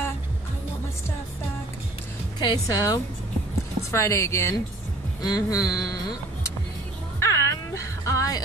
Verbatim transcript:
I want my stuff back. Okay, so it's Friday again. Mm-hmm. And I